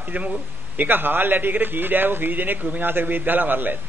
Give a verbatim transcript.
හිතමුකෝ එක හාල් ඇටයකට කී දෑවෝ කී දෙනෙක් කෘමිනාශක බීජ ගහලා මරලා ඇද්ද?